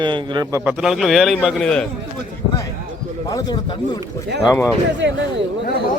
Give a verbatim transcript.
பத்து நாளுக்குள்ள வேலையும் பார்க்கணும். ஆமாம்.